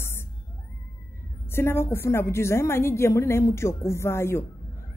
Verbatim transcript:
Sinaba kufuna bujuza manyi je muli naye muti okuvaayo.